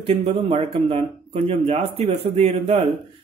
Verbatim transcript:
தின்பதும் வழக்கம்தான். கொஞ்சம் ஜாஸ்தி வசதி இருந்தால்